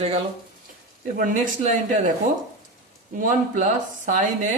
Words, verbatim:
হয়ে গেল। এরপর নেক্সট লাইনটা দেখো, ওয়ান প্লাস সাইন এ